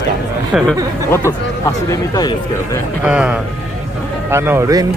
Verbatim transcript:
もっと走りみたいですけどね。うん、あの連